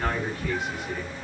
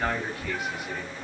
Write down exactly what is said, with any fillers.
Neither case is it